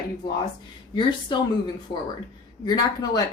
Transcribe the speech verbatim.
you've lost, you're still moving forward. You're not going to let